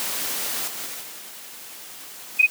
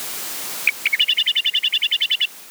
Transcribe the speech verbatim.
(no speech)